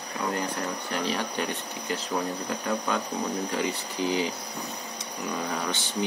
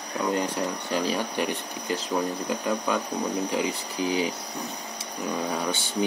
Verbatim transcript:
Kalau yang saya, saya lihat dari segi casualnya juga dapat, kemudian dari segi uh, resmi